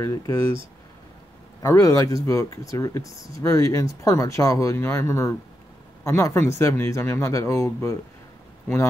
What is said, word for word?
because I really like this book. It's a, it's very, and it's part of my childhood. You know, I remember, I'm not from the seventies. I mean, I'm not that old, but when I